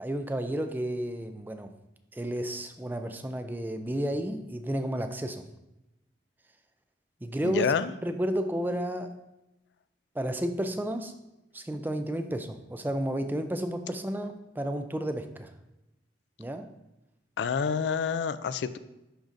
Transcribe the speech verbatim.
Hay un caballero que, bueno, él es una persona que vive ahí y tiene como el acceso. Y creo, si no ¿Ya? recuerdo, cobra para seis personas ciento veinte mil pesos. O sea, como veinte mil pesos por persona para un tour de pesca. ¿Ya? Ah, hace,